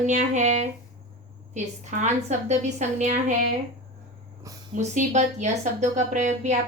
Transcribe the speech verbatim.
संज्ञा है, फिर स्थान शब्द भी संज्ञा है, मुसीबत यह शब्दों का प्रयोग भी आप